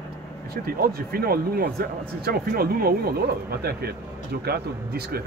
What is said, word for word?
E senti, oggi fino all'uno a zero, diciamo fino all'uno a uno loro avevate anche giocato discretamente.